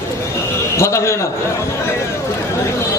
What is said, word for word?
কথা হয় না।